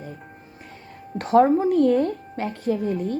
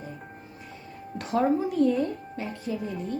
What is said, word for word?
ধর্ম নিয়ে ম্যাকিয়াভেলি